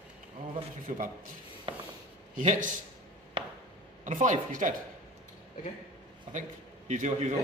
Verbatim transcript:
Oh, that makes me feel bad. He hits. And a five, he's dead. Okay. I think. You do, you do.